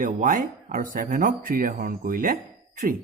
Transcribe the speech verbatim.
y আৰু seven ক three ৰে হৰণ কৰিলে three